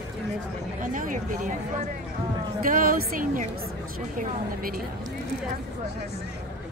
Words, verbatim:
I know your video. Go Seniors. She'll hear it on the video.